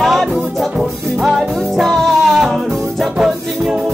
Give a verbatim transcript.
I lucha, continue. I lucha, I lucha, continue.